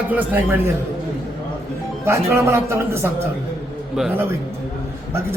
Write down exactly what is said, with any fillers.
कुणाच नाही वाईट झालं. पाच वेळा मला आतापर्यंत सांगतो मला वैयक्तिक बाकी